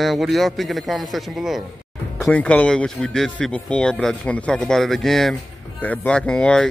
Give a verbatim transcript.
And what do y'all think in the comment section below? Clean colorway, which we did see before, but I just want to talk about it again. That black and white.